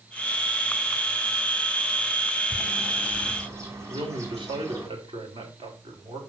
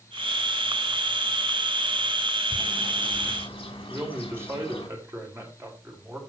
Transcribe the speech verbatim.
We only decided after I met Doctor Morton